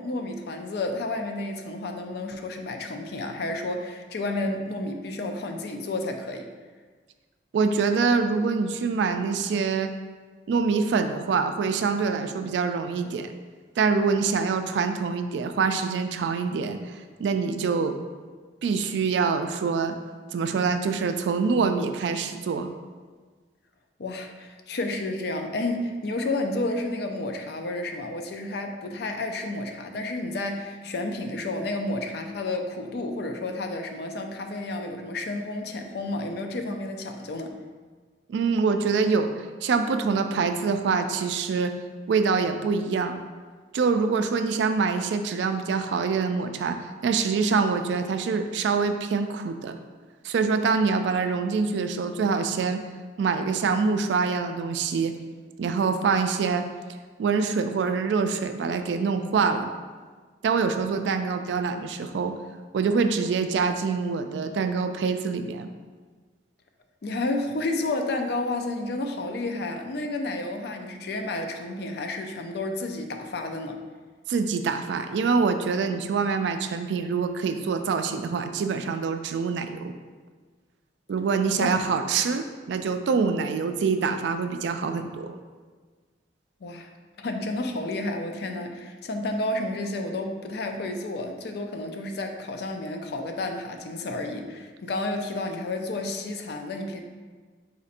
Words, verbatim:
糯米团子它外面那一层的话，能不能说是买成品啊？还是说这外面的糯米必须要靠你自己做才可以？我觉得如果你去买那些糯米粉的话，会相对来说比较容易一点。但如果你想要传统一点，花时间长一点，那你就必须要说怎么说呢？就是从糯米开始做。哇，确实是这样。哎，你又说到你做的是那个抹茶味儿的是吗？我其实还不太爱吃抹茶，但是你在选品的时候，那个抹茶它的苦度，或者说它的什么像咖啡一样有什么深烘、浅烘吗？有没有这方面的讲究呢？嗯，我觉得有，像不同的牌子的话，其实味道也不一样。就如果说你想买一些质量比较好一点的抹茶，但实际上我觉得它是稍微偏苦的。所以说，当你要把它融进去的时候，最好先买一个像木刷一样的东西，然后放一些温水或者是热水把它给弄化了。但我有时候做蛋糕比较懒的时候，我就会直接加进我的蛋糕胚子里面。你还会做蛋糕，哇塞，你真的好厉害啊！那个奶油的话，你是直接买的成品，还是全部都是自己打发的呢？自己打发，因为我觉得你去外面买成品，如果可以做造型的话，基本上都是植物奶油。如果你想要好吃，那就动物奶油自己打发会比较好很多。哇，你真的好厉害！我天呐，像蛋糕什么这些我都不太会做，最多可能就是在烤箱里面烤个蛋挞，仅此而已。你刚刚又提到你还会做西餐，那你平